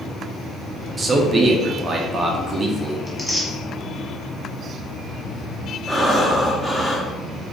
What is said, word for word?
"So be it," replied Bob gleefully.